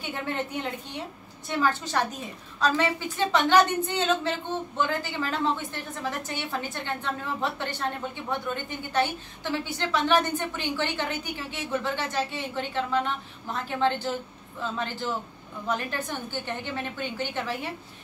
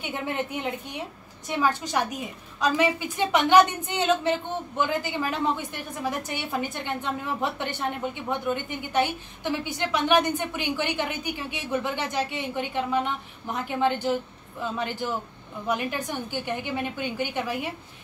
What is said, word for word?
के घर में रहती है, लड़की है, छह मार्च को शादी है। और मैं पिछले पंद्रह दिन से ये लोग मेरे को बोल रहे थे कि मैडम आपको इस तरीके से मदद चाहिए, फर्नीचर का इंतजाम नहीं हुआ, बहुत परेशान है बोल के बहुत रो रही थी इनकी ताई। तो मैं पिछले पंद्रह दिन से पूरी इंक्वायरी कर रही थी, क्योंकि गुलबर्गा जाके इंक्वायरी करवाना, वहाँ के हमारे जो हमारे जो वॉलंटियर्स हैं उनके कहे कि मैंने पूरी इंक्वायरी करवाई है।